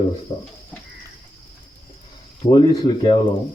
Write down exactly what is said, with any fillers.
వ్యవస్థ పోలీసులు కేవలం